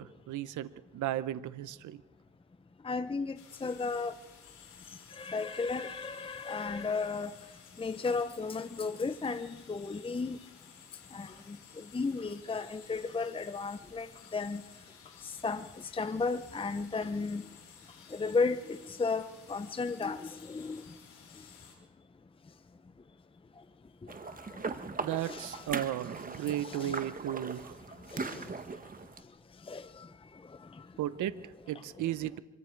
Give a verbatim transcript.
recent dive into history? I think it's uh, the cycle and uh, nature of human progress and slowly and we make an incredible advancement then some stumble and then rebuild. It's a constant dance. That's a great way to put it. It's easy to